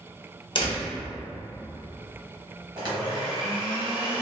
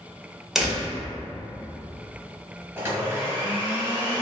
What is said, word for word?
(no speech)